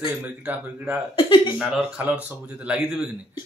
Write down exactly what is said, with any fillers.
से मिरकिटा फिरकिटा नालर खालर सब जते लागि देबे कि नहीं